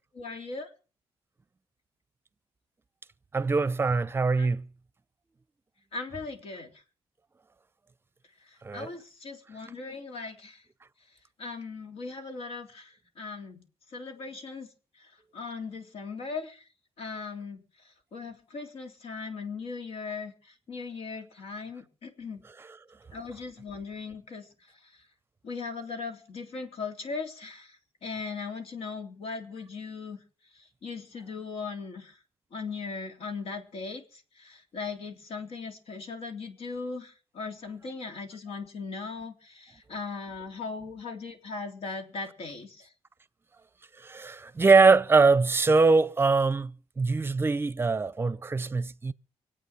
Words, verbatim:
Who are you? I'm doing fine. How are you? I'm really good. All I right. was just wondering, like, um, we have a lot of um celebrations on December. Um, we have Christmas time and New Year, New Year time. I was just wondering because we have a lot of different cultures, and I want to know what would you used to do on on your on that date? Like it's something special that you do or something. I I just want to know uh how how do you pass that that days? Yeah. Uh, so um, usually uh, on Christmas Eve.